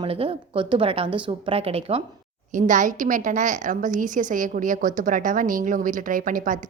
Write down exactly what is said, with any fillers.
நம்மளுக்கு கொத்து பரோட்டா வந்து சூப்பராக கிடைக்கும். இந்த அல்டிமேட்டான ரொம்ப ஈஸியாக செய்யக்கூடிய கொத்து பரோட்டாவை நீங்களும் உங்கள் வீட்டில் ட்ரை பண்ணி பார்த்துட்டு